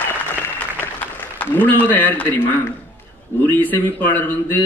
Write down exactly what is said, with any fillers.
மூணாவது யாருக்கு தெரியுமா? ஒரு இசையமைப்பாளர் வந்து